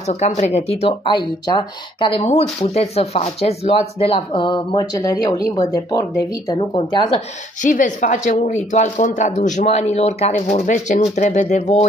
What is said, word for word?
că am pregătit-o aici, care mult puteți să faceți, luați de la uh, măcelărie o limbă de porc, de vită, nu contează, și veți face un ritual contra dușmanilor care vorbesc ce nu trebuie de voi.